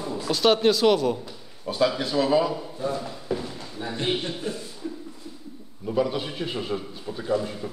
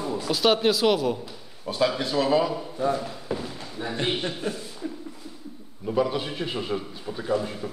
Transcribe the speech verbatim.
Ostatnie słowo. Ostatnie słowo? Tak. Na dziś. No bardzo się cieszę, że spotykamy się to